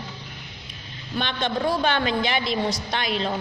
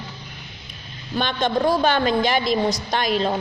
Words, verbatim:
maka berubah menjadi mustailon.